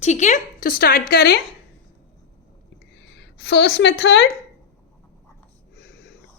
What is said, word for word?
ठीक है, तो स्टार्ट करें। First method,